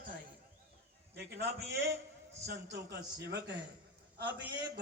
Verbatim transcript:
था ये, लेकिन अब ये संतों का सेवक है। अब ये